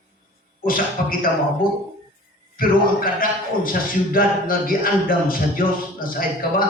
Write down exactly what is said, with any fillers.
usa pa kita maabot. Pero ang kadakon sa siyudad nga giandam sa Dios, nasaid ka ba?